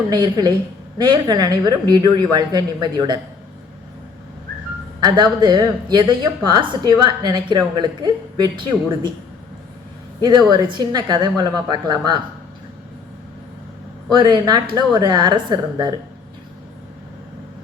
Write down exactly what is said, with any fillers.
நேயர்களே, நேயர்கள் அனைவரும் நீடூழி வாழ்க நிம்மதியுடன். அதாவது எதையும் பாசிட்டிவாக நினைக்கிறவங்களுக்கு வெற்றி உறுதி. இதை ஒரு சின்ன கதை மூலமாக பார்க்கலாமா? ஒரு நாட்டில் ஒரு அரசர் இருந்தார்.